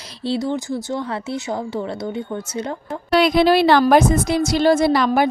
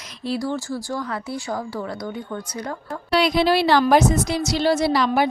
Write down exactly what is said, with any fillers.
ইঁদুর, ছুঁচো, হাতি সব দৌড়াদৌড়ি করছিল। তো এখানে ওই নাম্বার সিস্টেম ছিল যে নাম্বার